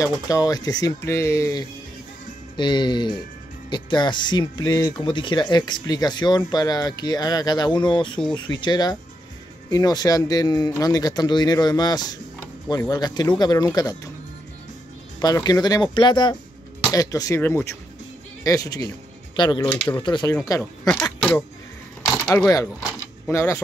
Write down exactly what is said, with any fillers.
Me ha gustado este simple, eh, esta simple, como dijera, explicación para que haga cada uno su switchera y no se anden, no anden gastando dinero de más. Bueno, igual gasté lucas, pero nunca tanto. Para los que no tenemos plata, esto sirve mucho. Eso, chiquillos. Claro que los interruptores salieron caros, pero algo es algo. Un abrazo.